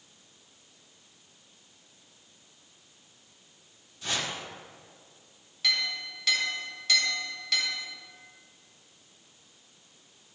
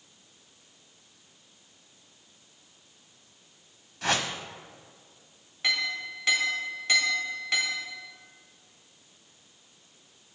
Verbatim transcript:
(no speech)